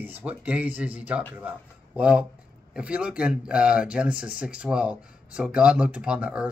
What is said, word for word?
What days is he talking about? Well, if you look in uh, Genesis six twelve, so God looked upon the earth